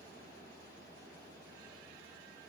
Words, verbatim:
(no speech)